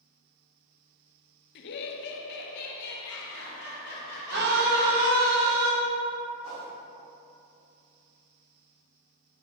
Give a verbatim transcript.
(no speech)